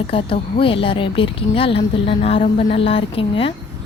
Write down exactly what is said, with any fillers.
எல்லாரும் எப்படி இருக்கீங்க? அல்ஹம்துலில்லாஹ் நான் ரொம்ப நல்லா இருக்கேங்க.